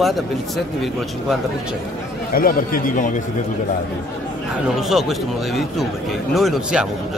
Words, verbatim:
per il sette virgola cinquanta per cento. Allora perché dicono che siete tutelati? Ah, non lo so, questo me lo devi dire tu, perché noi non siamo tutelati.